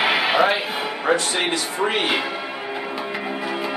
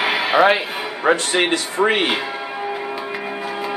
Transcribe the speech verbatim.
Alright, Red State is free.